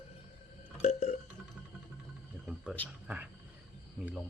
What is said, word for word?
เดี๋ยวผมเปิดอ่ะมีลม